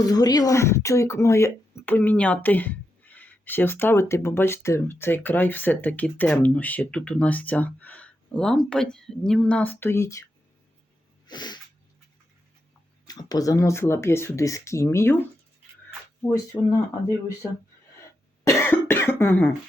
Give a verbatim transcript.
Згоріла, чоловік має поміняти, ще вставити, бо бачите, цей край все-таки темно ще. Тут у нас ця лампа днівна стоїть. Позаносила б я сюди скімію. Ось вона, а дивлюся. Ага.